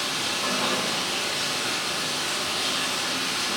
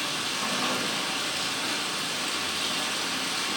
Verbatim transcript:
(no speech)